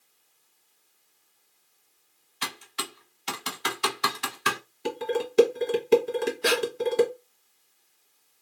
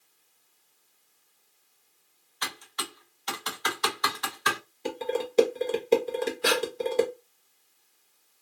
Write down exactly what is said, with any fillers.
(no speech)